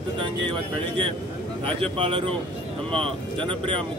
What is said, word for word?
ಇವತ್ತು ಬೆಳಗ್ಗೆ ರಾಜ್ಯಪಾಲರು ನಮ್ಮ ಜನಪ್ರಿಯ